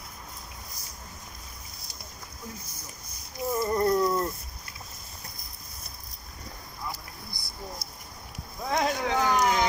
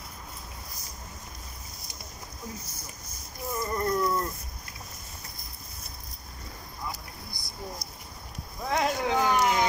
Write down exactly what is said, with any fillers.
Aber ist